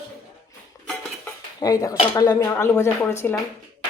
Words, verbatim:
এই দেখো সকালে আমি আলু ভাজা করেছিলাম,